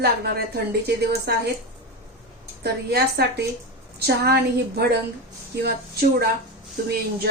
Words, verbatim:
लागणारे थंडीचे दिवस आहेत, तर यासाठी चहा आणि ही भडंग किंवा चिवडा तुम्ही एन्जॉय